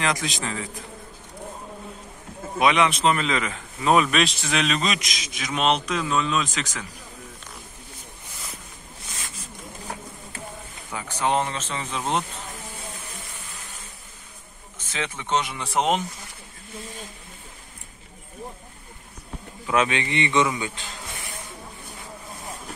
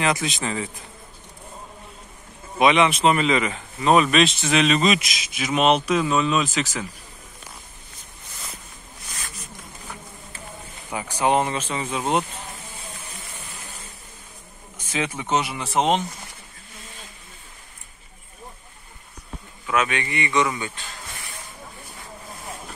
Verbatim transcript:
Отличный deydi. Байланыш номерлері ноль беш жүз элүү үч жыйырма алты ноль ноль сексен. Так, салонны көрсөңүздөр болот. Светлый кожаный салон. Пробеги көрүнбөйт.